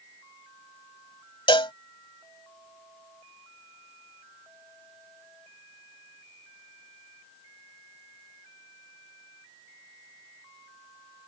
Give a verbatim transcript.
(no speech)